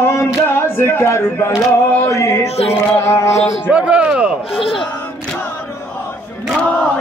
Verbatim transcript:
از کربلای تو